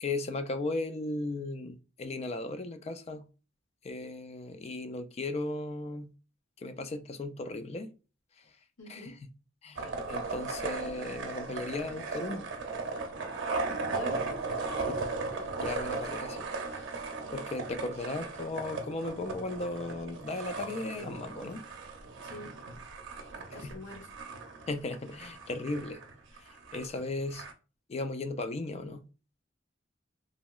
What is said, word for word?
Eh, se me acabó el, el inhalador en la casa eh, y no quiero que me pase este asunto horrible. Ujú. Entonces, ¿me acompañaría a buscar uno? Obvio. Ya, bueno, eso. Porque te acordarás cómo, cómo me pongo cuando da el ataque de asma, po, ¿no? Sí, casi muero. Terrible. Esa vez íbamos yendo para Viña, ¿o no?